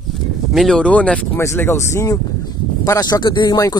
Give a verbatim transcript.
melhorou, né? Ficou mais legalzinho. O para-choque eu dei uma